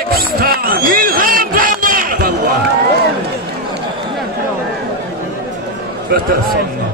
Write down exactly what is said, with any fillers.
İlham Palva. Beter sanma.